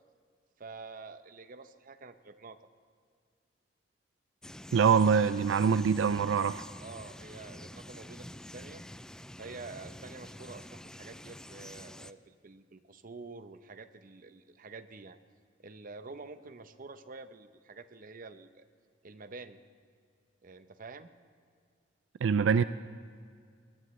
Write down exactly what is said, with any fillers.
فالاجابه الصحيحه كانت غرناطه. لا والله دي معلومة جديدة أول مرة أعرفها. اه هي غرناطه موجوده في اسبانيا. هي اسبانيا مشهوره اصلا بالحاجات ديت، آه، بال- بال- بالقصور والحاجات ال- ال- الحاجات دي يعني. ال- روما ممكن مشهوره شويه بالحاجات اللي هي ال- المباني. آه، انت فاهم. المباني